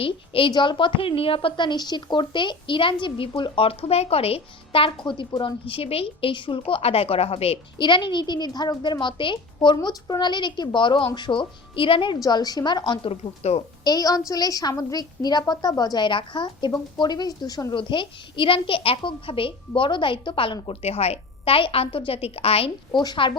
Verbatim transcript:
এই জলপথের নিরাপত্তা নিশ্চিত করতে ইরান যে বিপুল অর্থ ব্যয় করে তার ক্ষতিপূরণ হিসেবেই এই শুল্ক আদায় করা হবে। ইরানি নীতি নির্ধারকদের মতে হরমুজ প্রণালীর একটি বড় অংশ ইরানের জলসীমার অন্তর্ভুক্ত। এই অঞ্চলে সামুদ্রিক নিরাপত্তা বজায় রাখা এবং পরিবেশ দূষণ রোধে ইরানকে এককভাবে বড় দায়িত্ব পালন করতে হয়। তাই আন্তর্জাতিক আইন ও সার্ব